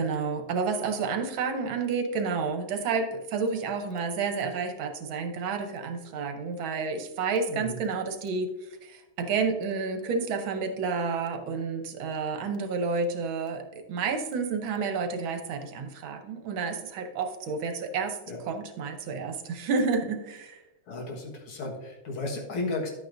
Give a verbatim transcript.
Genau. Aber was auch so Anfragen angeht, genau. Deshalb versuche ich auch immer sehr, sehr erreichbar zu sein, gerade für Anfragen, weil ich weiß ganz Mhm. genau, dass die Agenten, Künstlervermittler und, äh, andere Leute meistens ein paar mehr Leute gleichzeitig anfragen. Und da ist es halt oft so, wer zuerst Ja. kommt, malt zuerst. Ah, das ist interessant. Du weißt ja, eingangs